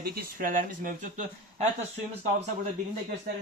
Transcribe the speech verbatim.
Şüphələrimiz mövcuddur. Hətta suyumuz qalıbsa burada birində göstərin.